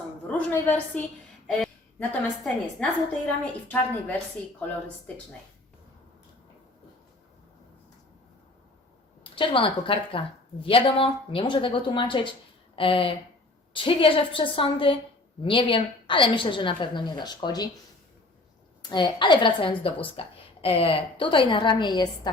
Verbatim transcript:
są w różnej wersji, natomiast ten jest na złotej ramie i w czarnej wersji kolorystycznej. Czerwona kokardka, wiadomo, nie muszę tego tłumaczyć. E, czy wierzę w przesądy? Nie wiem, ale myślę, że na pewno nie zaszkodzi. E, ale wracając do wózka. E, tutaj na ramię jest tak